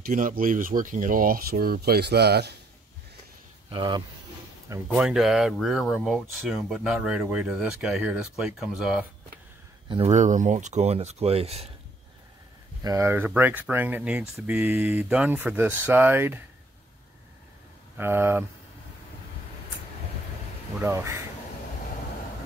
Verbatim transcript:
do not believe is working at all, so we'll replace that. Um, I'm going to add rear remote soon, but not right away to this guy here. This plate comes off and the rear remotes go in its place. Uh, there's a brake spring that needs to be done for this side. Um, what else?